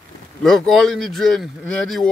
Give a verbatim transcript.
Look, all in the drain, near the water.